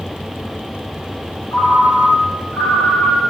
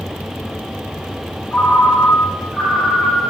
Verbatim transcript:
(no speech)